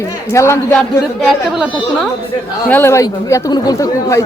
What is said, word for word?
হেলাম যদি আর দূরে একটা বেলা থাকতো না হেলে ভাই এতক্ষণ গোল থাকতো ভাই